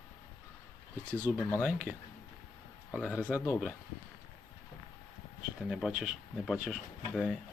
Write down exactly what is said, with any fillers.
Хоч ці зуби маленькі, але гризе добре. Що ти не бачиш, не бачиш, де